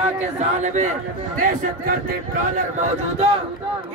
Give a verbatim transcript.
के जालिम दहशत गर्दी ट्रॉलर मौजूद हो।